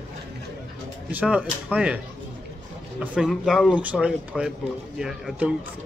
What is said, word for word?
Is that a player? I think that looks like a player, but yeah, I don't